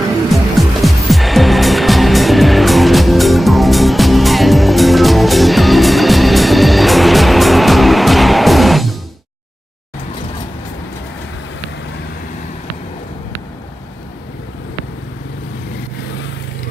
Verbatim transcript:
(no speech)